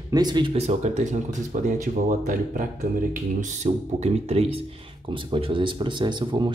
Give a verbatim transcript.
Nesse vídeo, pessoal, eu quero estar ensinando como vocês podem ativar o atalho para a câmera aqui no seu Poco M três. Como você pode fazer esse processo, eu vou mostrar